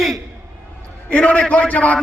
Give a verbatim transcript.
इन्होंने कोई जवाब